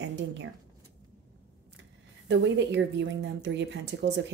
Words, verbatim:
ending here. The way that you're viewing them, Three of Pentacles, okay,